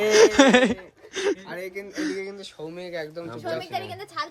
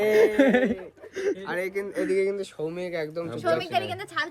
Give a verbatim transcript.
আর এদিকে কিন্তু সৌমিক একদম